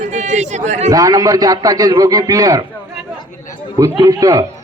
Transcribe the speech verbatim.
दहा नंबरचे आत्ताचेच bogie player उत्कृष्ट